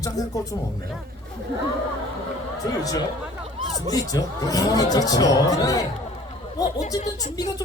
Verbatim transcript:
짱할 거 좀 없나요? 저기 있죠? 준비 있죠? 아, 그렇죠. 근데 뭐 어쨌든 준비가 좀